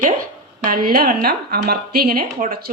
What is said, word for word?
നല്ല വണ്ണം അമർത്തി ഇങ്ങനെ ഉടച്ചു